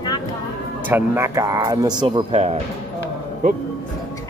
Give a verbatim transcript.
Tanaka. Tanaka in the silver pad. Oop.